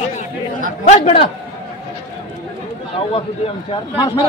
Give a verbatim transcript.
Baik, beda. Tahu aku dia yang cari.